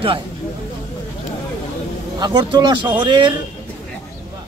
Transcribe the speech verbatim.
আগরতলা শহরের